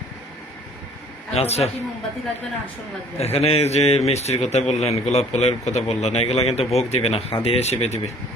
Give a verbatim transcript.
আচ্ছা, এখানে যে মিষ্টির কথা বললেন, গোলাপ ফুলের কথা বললেন, এগুলা কিন্তু ভোগ দিবে না, হাদিয়া হিসেবে দিবে।